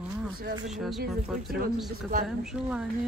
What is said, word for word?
А, сейчас мы потрем, заггадаем желание.